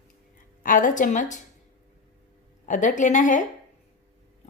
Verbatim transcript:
आधा चम्मच अदरक लेना है